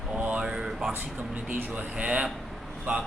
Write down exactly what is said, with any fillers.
और पारसी कम्युनिटी जो है